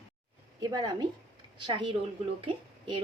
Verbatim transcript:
এবার আমি শাহি রোলগুলোকে এর